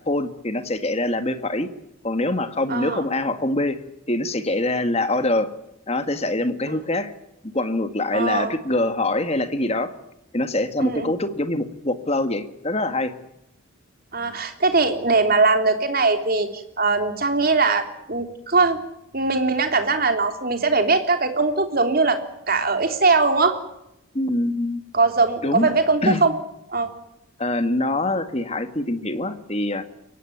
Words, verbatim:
phone thì nó sẽ chạy ra là B phẩy, còn nếu mà không nếu không Ờ. A hoặc không B thì nó sẽ chạy ra là order. Nó sẽ xảy ra một cái hướng khác, hoặc ngược lại là Ờ. trigger hỏi hay là cái gì đó thì nó sẽ ra một cái cấu Ừm. trúc giống như một workflow vậy, nó rất là hay. À, thế thì để mà làm được cái này thì uh, Trang nghĩ là không, mình mình đang cảm giác là nó mình sẽ phải viết các cái công thức giống như là cả ở Excel đúng không? Ừm, Có giống có đúng. phải viết công thức không? Ờ. Ờ, nó thì Hải khi tìm hiểu á thì